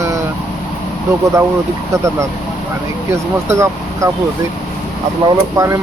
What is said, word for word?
डोकं दाबून होती खतरनाक आणि केस मस्त काप कापत होते. आता लावलं पाणी